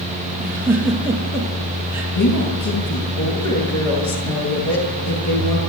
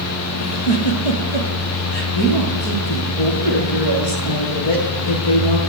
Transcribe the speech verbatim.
We won't keep the older girls out of it if they want